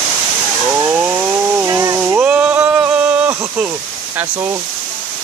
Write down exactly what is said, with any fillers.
Oh, whoa, asshole.